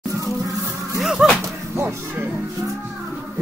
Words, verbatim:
Oh shit.